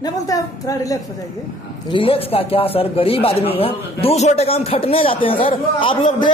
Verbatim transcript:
नहीं बोलते हैं थोड़ा रिलैक्स हो जाइए। रिलैक्स का क्या सर, गरीब आदमी है, दूसरों के काम खटने जाते हैं सर। आप लोग